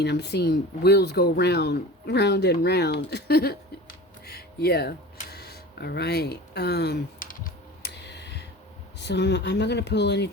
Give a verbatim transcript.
I'm seeing wheels go round, round and round. Yeah. All right. Um, so I'm not going to pull anything.